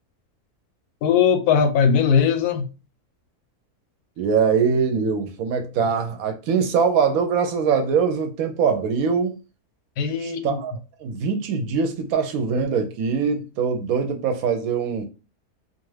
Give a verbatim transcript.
Opa, rapaz, beleza? E aí, Nil, como é que tá? Aqui em Salvador, graças a Deus, o tempo abriu. Está E vinte dias que está chovendo aqui. Estou doido para fazer um,